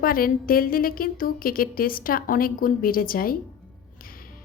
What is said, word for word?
পারেন তেল দিলে কিন্তু কেকের টেস্টটা অনেক গুণ বেড়ে যায়।